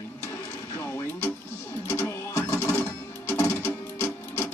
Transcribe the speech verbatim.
Going.